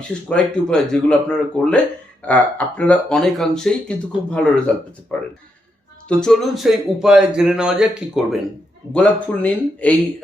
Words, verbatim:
বিশেষ কয়েকটি উপায় যেগুলো আপনারা করলে আপনারা অনেকাংশেই কিন্তু খুব ভালো রেজাল্ট পেতে পারেন। তো চলুন সেই উপায় জেনে নেওয়া যাক কি করবেন। গোলাপ ফুল নিন, এই